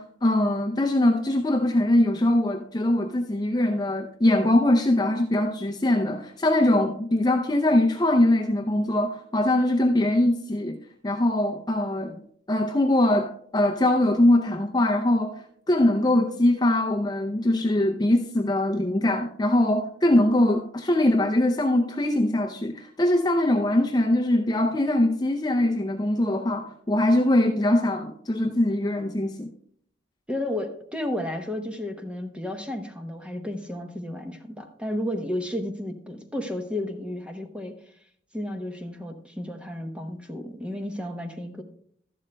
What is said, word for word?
嗯，但是呢，就是不得不承认，有时候我觉得我自己一个人的眼光或者视角还是比较局限的。像那种比较偏向于创意类型的工作，好像就是跟别人一起，然后呃呃，通过呃交流，通过谈话，然后更能够激发我们就是彼此的灵感，然后更能够顺利的把这个项目推行下去。但是像那种完全就是比较偏向于机械类型的工作的话，我还是会比较想就是自己一个人进行。觉得我对于我来说，就是可能比较擅长的，我还是更希望自己完成吧。但是如果有涉及自己不不熟悉的领域，还是会尽量就是寻求寻求他人帮助，因为你想要完成一个